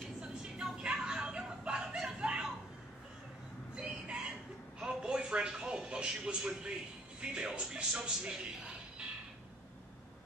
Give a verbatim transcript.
Some shit don't count. I don't give a fuck if it's out. Jesus. Her boyfriend called while she was with me. Females be so sneaky.